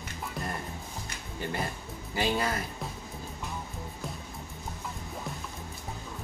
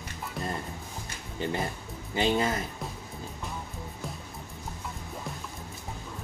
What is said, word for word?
เห็นไหมง่ายๆ